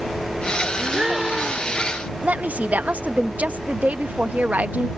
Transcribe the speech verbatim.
Let me see, that must have been just the day before he arrived in